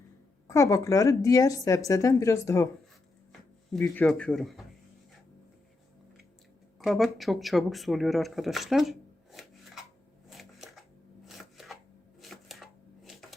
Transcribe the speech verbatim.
Kabakları diğer sebzeden biraz daha büyük yapıyorum. Kabak çok çabuk soluyor arkadaşlar.